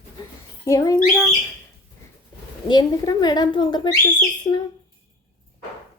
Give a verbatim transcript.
ఏమైందిరా? ఎందుకురా మేడం వంకర పెట్టి చూసేస్తున్నావు?